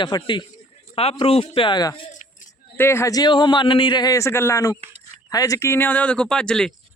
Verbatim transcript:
ਫੱਟੀ ਆ ਪ੍ਰੂਫ ਪਿਆ ਗਾ ਤੇ ਹਜੇ ਉਹ ਮੰਨ ਨਹੀਂ ਰਹੇ ਇਸ ਗੱਲਾਂ ਨੂੰ। ਹਜੇ ਯਕੀਨ ਨਹੀਂ ਆਉਂਦਾ, ਉਹ ਦੇਖੋ ਭੱਜ ਲੇ।